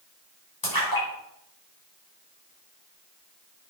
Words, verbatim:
(no speech)